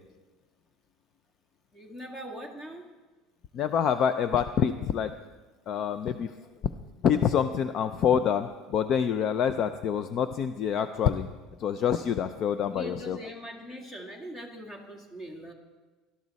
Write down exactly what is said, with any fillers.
You've never what now? Never have I ever tripped, like uh, maybe f- hit something and fall down, but then you realize that there was nothing there actually. It was just you that fell down by Yeah, it was yourself. your imagination. I think that thing happens to me a lot.